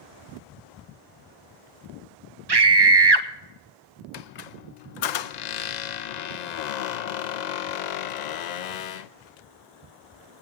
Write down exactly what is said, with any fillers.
(no speech)